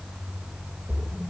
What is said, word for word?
(no speech)